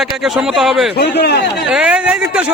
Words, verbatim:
একে একে সমতা হবে। এই দিকটা